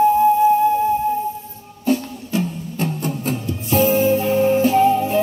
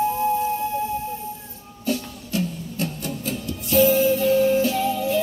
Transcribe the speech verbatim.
(no speech)